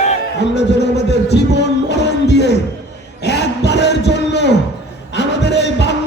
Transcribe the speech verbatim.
আমরা যেন আমাদের জীবন মরণ দিয়ে একবারের জন্য আমাদের এই